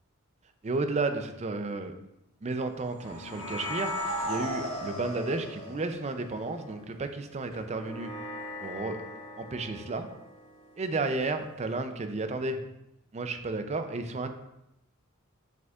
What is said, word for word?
Et au-delà de cette euh, mésentente sur le Cachemire, il y a eu le Bangladesh qui voulait son indépendance, donc le Pakistan est intervenu pour re- empêcher cela. Et derrière, t'as l'Inde qui a dit attendez, moi je suis pas d'accord, et ils sont